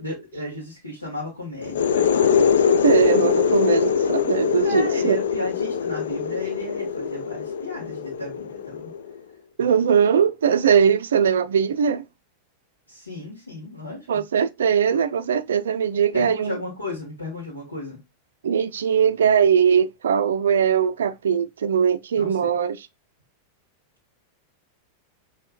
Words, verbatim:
Jesus Cristo amava comédia. É, amava comédia. É, ele era piadista na Bíblia, ele, ele fazia várias piadas dentro da Bíblia também. Uhum, aí você leu a Bíblia? Sim, sim, lógico. Com certeza, com certeza. Me diga aí. Me pergunte alguma coisa, me pergunte alguma coisa. Me diga aí qual é o capítulo em que mostra.